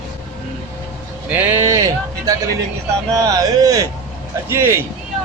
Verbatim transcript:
Hmm. Eh, kita keliling istana. Eh, Haji.